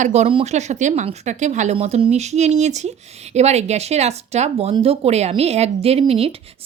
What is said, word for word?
আর গরম মশলার সাথে মাংসটাকে ভালো মতন মিশিয়ে নিয়েছি। এবারে গ্যাসের আঁচটা বন্ধ করে আমি এক দেড় মিনিট